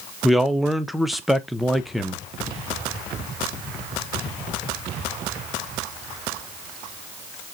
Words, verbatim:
We all learn to respect and like him.